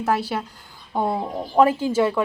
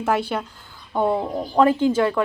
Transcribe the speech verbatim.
Taisha অনেক enjoy করে।